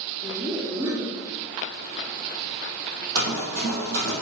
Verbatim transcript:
(no speech)